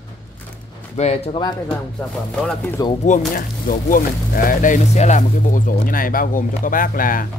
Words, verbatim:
Về cho các bác cái dòng sản phẩm đó là cái rổ vuông nhá, rổ vuông này. Đấy, đây nó sẽ là một cái bộ rổ như này, bao gồm cho các bác là